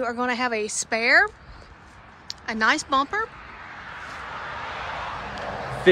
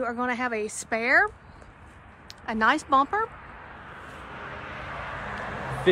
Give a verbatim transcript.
We are going to have a spare, a nice bumper,